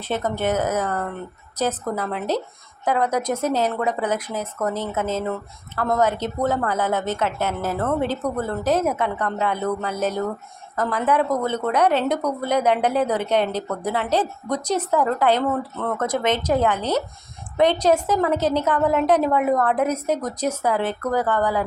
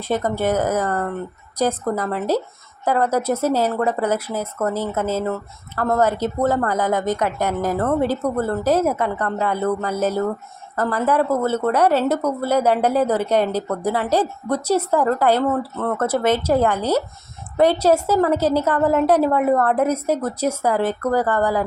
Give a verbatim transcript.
అభిషేకం చే చేసుకున్నామండి. తర్వాత వచ్చేసి నేను కూడా ప్రదక్షిణ వేసుకొని ఇంకా నేను అమ్మవారికి పూలమాలలు అవి కట్టాను. నేను విడి పువ్వులు ఉంటే కనకాంబరాలు, మల్లెలు, మందార పువ్వులు కూడా రెండు పువ్వులే దండలే దొరికాయండి పొద్దున. అంటే గుచ్చి ఇస్తారు, టైం కొంచెం వెయిట్ చేయాలి. వెయిట్ చేస్తే మనకి ఎన్ని కావాలంటే అన్ని వాళ్ళు ఆర్డర్ ఇస్తే గుచ్చిస్తారు ఎక్కువ కావాలని.